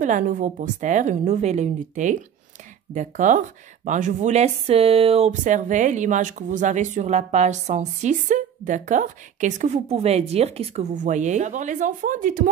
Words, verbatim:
un nouveau poster, une nouvelle unité. D'accord? Bon, je vous laisse observer l'image que vous avez sur la page cent six. D'accord? Qu'est-ce que vous pouvez dire? Qu'est-ce que vous voyez? D'abord, les enfants, dites-moi